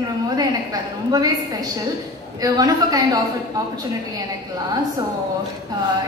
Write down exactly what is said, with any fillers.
போது எனக்கு அது ரொம்பவே special, one of a kind of opportunity எனக்குலாம். ஸோ